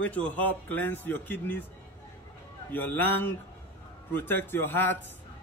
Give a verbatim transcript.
which will help cleanse your kidneys, your lung, protect your heart,